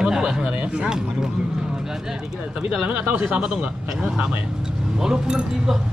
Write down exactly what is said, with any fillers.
Sama tuh sebenarnya? Sama dong. Tapi dalamnya nggak tahu sih sama tuh nggak? Kayaknya sama ya. Walaupun nanti juga